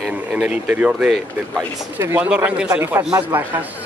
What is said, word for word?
en, en el interior de, del país. ¿Cuándo arrancan tarifas más bajas?